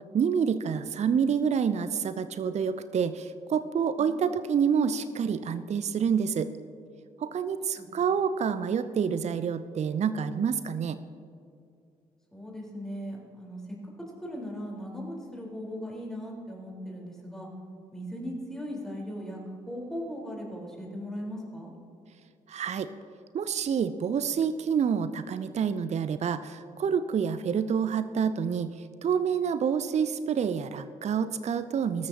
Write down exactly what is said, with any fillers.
にミリからさんミリぐらいの厚さがちょうどよくて、コップを置いた時にもしっかり安定するんです。他に使おうか迷っている材料って何かありますかね？そうですね。あの、せっかく作るなら長持ちする方法がいいなって思ってるんですが、水に強い材料や加工方法があれば教えてもらえますか？はい。もし防水機能を高めたいのであれば、コルクやフェルトを貼った後に透明な防水スプレーやラッカーを使うと水